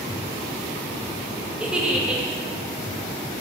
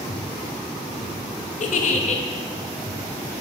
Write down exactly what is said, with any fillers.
(no speech)